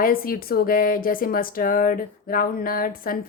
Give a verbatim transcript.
oil seeds हो गए जैसे मस्टर्ड, ग्राउंड नट, सन